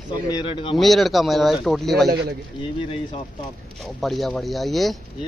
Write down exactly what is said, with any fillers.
सब मेरठ का मेरठ का मेरा टोटली भाई। ये भी रईस आफ्ताब, बढ़िया बढ़िया। ये